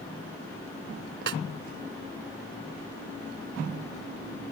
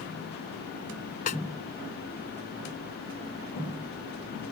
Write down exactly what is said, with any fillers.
(no speech)